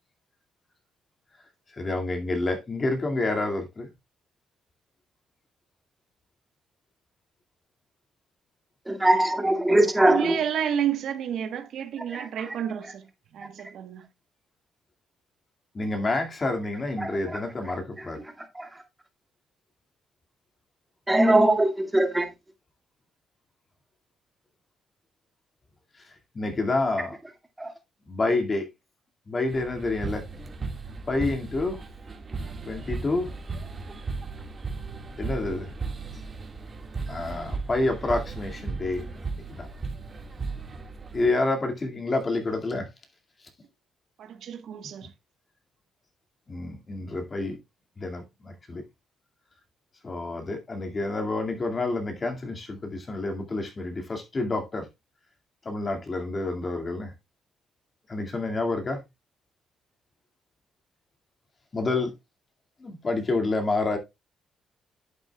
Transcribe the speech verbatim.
சரி, அவங்க இங்க இல்ல. இங்க இருக்கவங்க யாராவது ஒருத்தர் சொல்லி எல்லாம் இல்லைங்க சார். நீங்க ஏதாவது கேட்டீங்களா? ட்ரை பண்றோம் சார். ஆன்சர் பண்ண. நீங்க மேக்ஸா இருந்தீங்கன்னா இன்றைய தினத்தை மறக்க கூடாது. இன்னைக்கு தான் பை டே. பை டேன்னா தெரியல. பை இன்டூ டுவெண்ட்டி டூ என்னது பை அப்ராக்சிமேஷன் டே. இன்னைக்கு தான். இது யாரா படிச்சிருக்கீங்களா பள்ளிக்கூடத்தில்? படிச்சிருக்கோம் சார். இன்று பை தினம் ஆக்சுவலி. ஸோ அது அன்னைக்கு அன்னைக்கு ஒரு நாள் அந்த கேன்சர் இன்ஸ்டியூட் பற்றி சொன்னலையே, முத்துலட்சுமி ரெட்டி ஃபஸ்ட்டு டாக்டர் தமிழ்நாட்டில் இருந்து வந்தவர்கள்னு அன்னைக்கு சொன்ன ஞாபகம் இருக்கா? முதல் படிக்க விடல மகாராஜ்